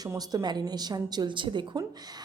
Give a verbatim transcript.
সমস্ত ম্যারিনেশন চলছে দেখুন।